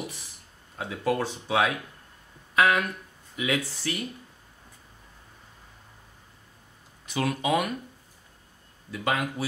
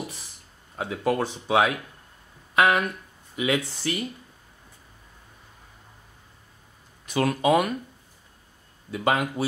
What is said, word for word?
oops, at the power supply, and let's see, turn on, the bank will